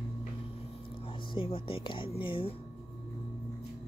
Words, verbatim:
Let's see what they got new.